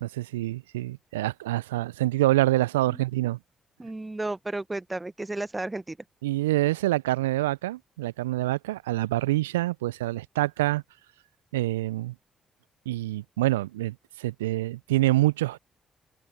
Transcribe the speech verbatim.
No sé si, si has, has sentido hablar del asado argentino. No, pero cuéntame, ¿qué es el asado argentino? Y es la carne de vaca, la carne de vaca a la parrilla, puede ser a la estaca, eh, y bueno, eh, se te- tiene muchos